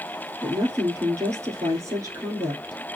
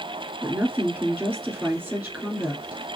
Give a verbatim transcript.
But nothing can justify such conduct.